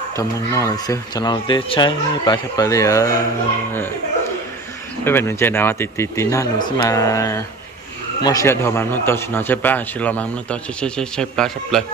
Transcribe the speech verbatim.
ทำมันนอกเลยซื้อจะเราได้ใช้ปลาแคปเปอร์เลยอ่ะไม่เป็นหนึ่งใจดาวติดติดติดนั่นหนูสิมาเมื่อเช้าเดี๋ยวมันมันโตชิโนใช่ปะชิโร่มันมันโตใช่ใช่ใช่ใช่ปลาแคปเปอร์